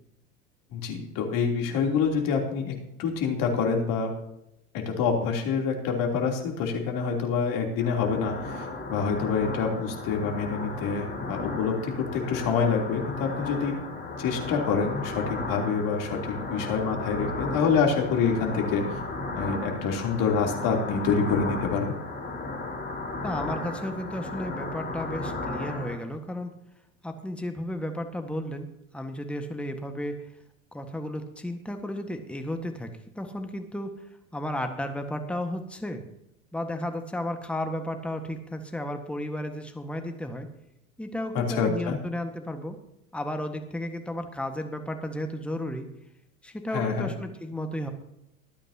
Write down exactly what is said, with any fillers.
জি, তো এই বিষয়গুলো যদি আপনি একটু চিন্তা করেন বা এটা তো অভ্যাসের একটা ব্যাপার আছে। তো সেখানে হয়তোবা একদিনে হবে না বা হয়তোবা এটা বুঝতে বা মেনে নিতে বা উপলব্ধি করতে একটু সময় লাগবে। কিন্তু আপনি যদি চেষ্টা করেন সঠিকভাবে বা সঠিক বিষয় মাথায় রেখে তাহলে আশা করি এখান থেকে এ একটা সুন্দর রাস্তা আপনি তৈরি করে নিতে পারেন। না, আমার কাছেও কিন্তু আসলে এই ব্যাপারটা বেশ ক্লিয়ার হয়ে গেল। কারণ আপনি যেভাবে ব্যাপারটা বললেন, আমি যদি আসলে এভাবে কথাগুলো চিন্তা করে যদি এগোতে থাকি, তখন কিন্তু আমার আড্ডার ব্যাপারটাও হচ্ছে বা দেখা যাচ্ছে আমার খাওয়ার ব্যাপারটাও ঠিক থাকছে। আমার পরিবারে যে সময় দিতে হয়, এটাও কিন্তু আচ্ছা, আমি আচ্ছা। নিয়ন্ত্রণে আনতে পারবো। আবার ওদিক থেকে কিন্তু আমার কাজের ব্যাপারটা যেহেতু জরুরি, সেটাও হ্যাঁ, কিন্তু হ্যাঁ। আসলে ঠিক মতোই হবে।